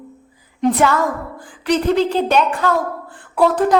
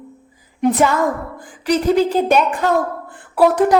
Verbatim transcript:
যাও, পৃথিবীকে দেখাও কতটা